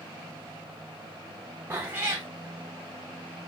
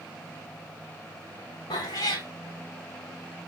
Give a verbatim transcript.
(no speech)